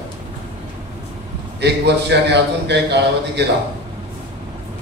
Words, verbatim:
एक वर्ष आणि अजून काही कालावधी गेला